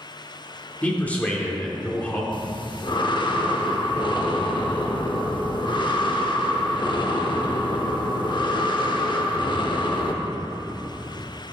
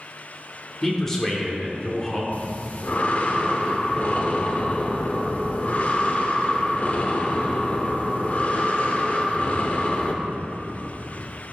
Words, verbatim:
Be persuaded and go home.